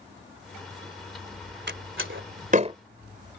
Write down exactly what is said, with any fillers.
(no speech)